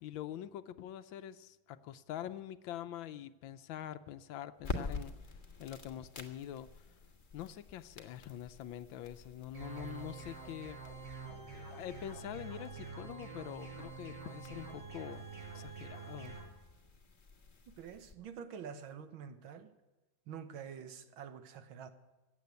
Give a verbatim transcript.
Y lo único que puedo hacer es acostarme en mi cama y pensar, pensar, pensar en, en lo que hemos tenido. No sé qué hacer, honestamente, a veces. No, no, no, no sé qué... He pensado en ir al psicólogo, pero creo que puede ser un poco exagerado. ¿Tú crees? Yo creo que la salud mental nunca es algo exagerado.